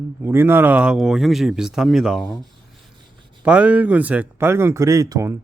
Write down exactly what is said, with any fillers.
우리나라하고 형식이 비슷합니다. 밝은색, 밝은 그레이 톤,